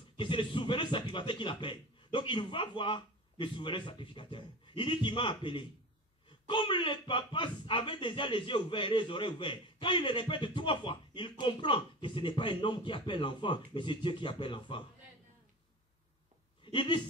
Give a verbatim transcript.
que c'est le souverain sacrificateur qui l'appelle. Donc il va voir le souverain sacrificateur. Il dit qu'il m'a appelé. Comme le papa avait déjà les yeux ouverts et les oreilles ouvertes, quand il le répète trois fois, il comprend que ce n'est pas un homme qui appelle l'enfant, mais c'est Dieu qui appelle l'enfant. Il dit,